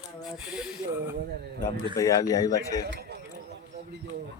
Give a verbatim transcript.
રામજીભાઈ આવી આવ્યા છે